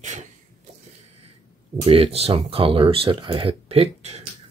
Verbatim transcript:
with some colors that I had picked.